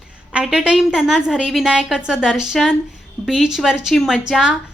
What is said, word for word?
at a time त्यांना झरी विनायकाचं दर्शन, बीचवरची मजा,